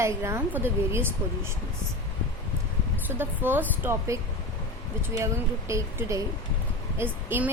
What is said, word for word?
diagram for the various positions. So the first topic which we are going to take today is image